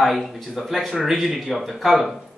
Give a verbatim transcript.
I, which is the flexural rigidity of the column,